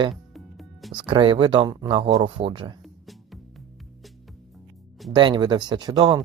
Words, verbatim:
з краєвидом на гору Фуджі. День видався чудовим.